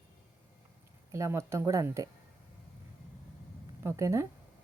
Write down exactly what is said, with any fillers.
ఇలా మొత్తం కూడా అంతే. ఓకేనా?